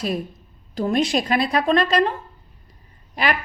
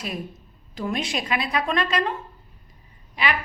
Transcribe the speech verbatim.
তুমি সেখানে থাকো না কেন? এক